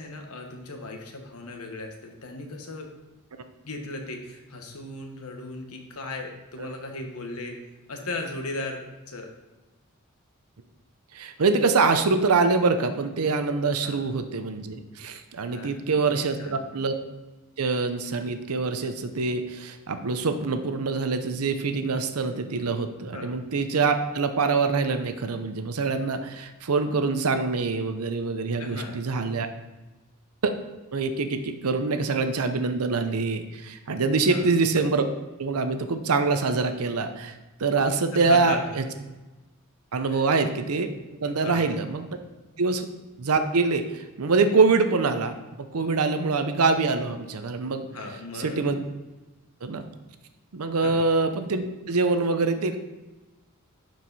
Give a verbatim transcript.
आहे ना अ, तुमच्या वाईफच्या भावना वेगळ्या असतात. त्यांनी कसं हं, घेतलं ते? हसून, रडून की काय? हं, तुम्हाला काही बोलले? असतं ना जोडीदारचं. म्हणजे ते कसं अश्रू तर आले बरं का, पण ते आनंदाश्रू हां, होते म्हणजे आणि ते हां. इतके खूप वर्षाचं छान. आपलं पेशन्स आणि इतक्या वर्षाचं ते आपलं स्वप्न पूर्ण झाल्याचं जे फिलिंग असतं ना, ते तिला होतं आणि हां. मग तिच्या त्याला पारावार राहिला नाही खरं म्हणजे. मग सगळ्यांना फोन करून सांगणे वगैरे, वगैरे ह्या हां. गोष्टी झाल्या. मग एक, एक, एक, एक करून नाही का सगळ्यांचे अभिनंदन आले आणि त्या दिवशी हां. एकतीस डिसेंबर मग आम्ही तो खूप चांगला साजरा केला. तर असं त्या ह्याच्या अनुभव आहेत, की ते नंतर हां. राहिलं. मग दिवस जात गेले. मग मध्ये कोविड पण आला. मग कोविड आल्यामुळं आम्ही गावी आलो आमच्या. कारण मग हां. मग? सिटीमध्ये होतो ना. मग हां. अ, पण ते जेवण वगैरे ते